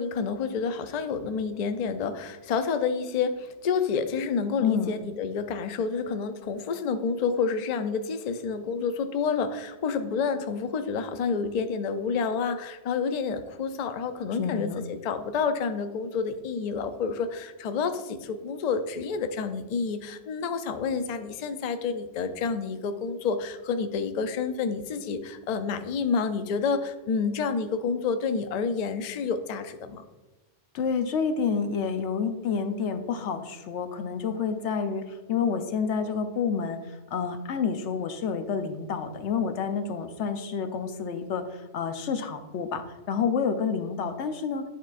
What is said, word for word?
你可能会觉得好像有那么一点点的小小的一些纠结，其实能够理解嗯。你的一个感受，就是可能重复性的工作，或者是这样的一个机械性的工作做多了，或是不断的重复，会觉得好像有一点点的无聊啊，然后有一点点的枯燥，然后可能感觉自是呀。己找不到这样的工作的意义了，或者说找不到自己做工作职业的这样的意义。嗯，那我想问一下，你现在对你的这样的一个工作和你的一个身份，你自己呃满意吗？你觉得嗯这样的一个工作对你而言是有价值的吗？对，这一点也有一点点不好说，可能就会在于，因为我现在这个部门，呃，按理说我是有一个领导的，因为我在那种算是公司的一个呃市场部吧，然后我有一个领导，但是呢，